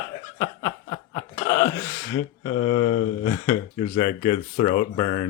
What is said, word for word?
Gives that good throat burn.